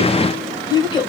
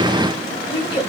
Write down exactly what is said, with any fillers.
You get